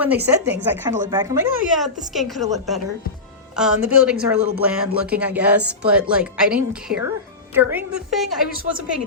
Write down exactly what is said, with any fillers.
when they said things, I kind of look back and I'm like, oh yeah, this game could have looked better. Um, the buildings are a little bland looking, I guess, but like I didn't care during the thing. I just wasn't paying